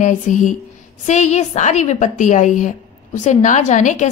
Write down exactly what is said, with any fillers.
ऐसे ही से ये सारी विपत्ति आई है। उसे ना जाने कैसे